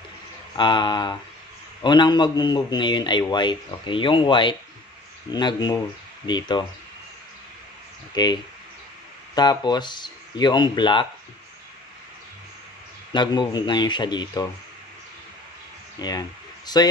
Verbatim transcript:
Uh, unang mag-move ngayon ay white. Okay, yung white, nag-move dito. Okay. Tapos, yung black, nag-move ngayon siya dito. Ayan. So,